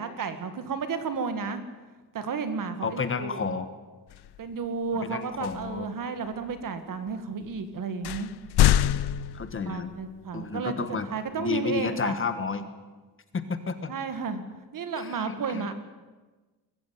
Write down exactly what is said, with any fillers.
ลักไก่เขาคือเขาไม่ได้ขโมยนะแต่เขาเห็นหมาเขาไปนั่งขอเป็นดูเขาก็แบบเออให้เราก็ต้องไปจ่ายตังค์ให้เขาอีกอะไรอย่างนี้เข้าใจนะก็เลยสุดท้ายก็ต้องดีไม่ดีก็จ่ายค่าหมอใช่ค่ะนี่แหละหมาป่วยมา